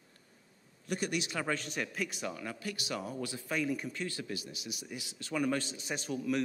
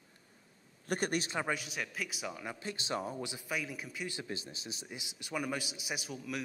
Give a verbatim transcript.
Look at these collaborations here. Pixar. Now, Pixar was a failing computer business. It's, it's, it's one of the most successful movie